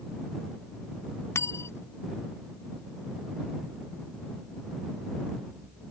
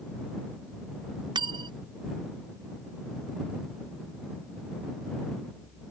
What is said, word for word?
(no speech)